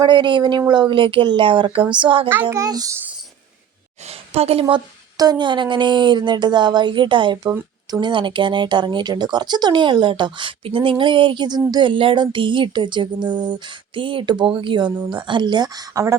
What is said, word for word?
നമ്മുടെ ഒരു ഈവനിങ് വ്ളോഗിലേക്ക് എല്ലാവർക്കും സ്വാഗതം. പകൽ മൊത്തം ഞാനങ്ങനെ ഇരുന്നിട്ട് ഇതാ വൈകിട്ടായപ്പം തുണി നനയ്ക്കാനായിട്ട് ഇറങ്ങിയിട്ടുണ്ട്. കുറച്ച് തുണിയുള്ളൂ കേട്ടോ. പിന്നെ നിങ്ങൾ വിചാരിക്കും ഇതെന്തും എല്ലായിടവും തീയിട്ട് വെച്ചേക്കുന്നത്, തീയിട്ട് പുകയ്ക്കുവാന്ന് തോന്നുന്നു. അല്ല, അവിടെ